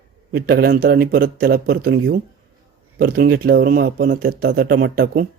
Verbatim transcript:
मीठ टाकल्यानंतर आणि परत त्याला परतून घेऊ. परतून घेतल्यावर मग आपण त्यात आता टमाटर टाकू.